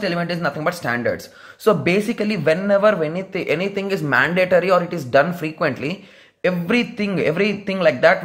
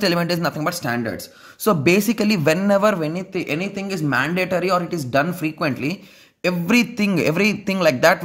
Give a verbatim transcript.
element is nothing but standards. So basically, whenever anything, anything is mandatory or it is done frequently, everything, everything like that